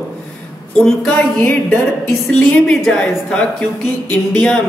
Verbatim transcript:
उनका ये डर इसलिए भी जायज था क्योंकि इंडिया